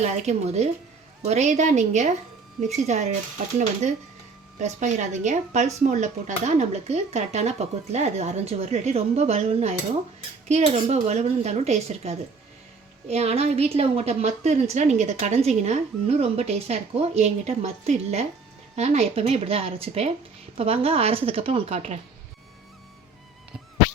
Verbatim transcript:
அரைக்கும் போது ஒரே தான் நீங்கள் மிக்ஸி ஜார் பட்டனை வந்து ப்ரெஸ் பண்ணிடாதீங்க. பல்ஸ் மோடில் போட்டால் தான் நம்மளுக்கு கரெக்டான பக்குவத்தில் அது அரைஞ்சி வரும். இல்லாட்டி ரொம்ப வலுவலுன்னு ஆயிரும். கீழே ரொம்ப வலுவலுன்னு இருந்தாலும் டேஸ்ட் இருக்காது. ஆனால் வீட்டில் உங்கள்கிட்ட மத்து இருந்துச்சுன்னா நீங்கள் இதை கடைஞ்சிங்கன்னா இன்னும் ரொம்ப டேஸ்ட்டாக இருக்கும். என்கிட்ட மத்து இல்லை, அதனால் நான் எப்போவுமே இப்படி தான் அரைச்சிப்பேன். இப்போ வாங்க அரைச்சதுக்கப்புறம் உங்களுக்கு காட்டுறேன்.